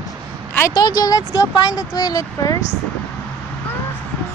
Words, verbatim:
I told you let's go find the toilet first.